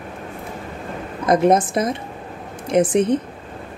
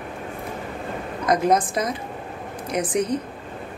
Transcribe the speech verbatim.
अगला स्टार ऐसे ही